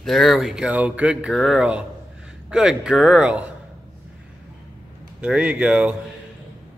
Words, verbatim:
There we go. Good girl. Good girl. There you go.